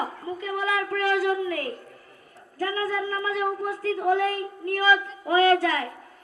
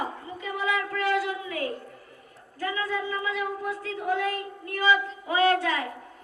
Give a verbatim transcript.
মুখে বলার প্রয়োজন নেই, জানাজার নামাজে উপস্থিত হলেই নিয়ত হয়ে যায়।